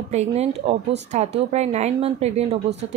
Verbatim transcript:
pregnant অবস্থাতেও প্রায় nine month pregnant অবস্থাতে